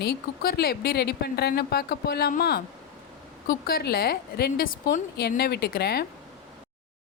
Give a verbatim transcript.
நீ குக்கரில் எப்படி ரெடி பண்ணுறேன்னு பார்க்க போகலாமா? குக்கரில் ரெண்டு ஸ்பூன் எண்ணெய் விட்டுக்கிறேன்.